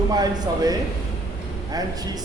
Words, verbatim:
two miles away, and she